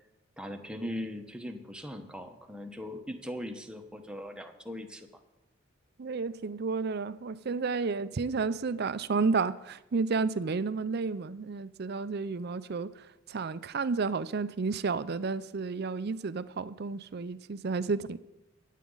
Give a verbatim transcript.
打的频率最近不是很高，可能就一周一次或者两周一次吧。那也挺多的了。我现在也经常是打双打，因为这样子没那么累嘛。嗯，知道这羽毛球场看着好像挺小的，但是要一直的跑动，所以其实还是挺